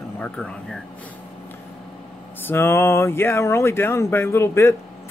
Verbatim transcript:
a marker on here. So yeah, we're only down by a little bit,